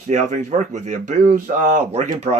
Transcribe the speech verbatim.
See how things work with the booze. Uh, work in progress.